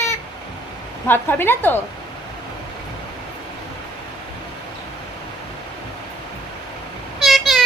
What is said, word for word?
ভাত খাবি না তো?